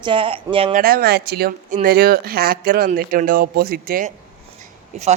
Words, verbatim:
ഞങ്ങളുടെ മാച്ചിലും ഇന്നൊരു ഹാക്കർ വന്നിട്ടുണ്ട് ഓപ്പോസിറ്റ്.